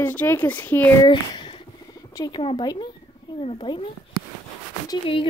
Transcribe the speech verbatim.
Jake is here. Jake, you wanna bite me? You gonna bite me? Jake, are you